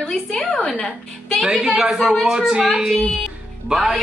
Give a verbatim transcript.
really soon. Thank, Thank you guys, you guys so for, much watching. for watching. Bye. Bye.